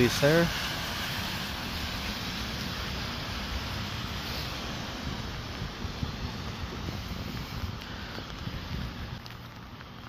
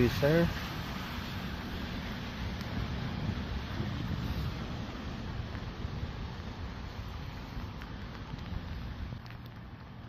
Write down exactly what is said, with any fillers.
Sir.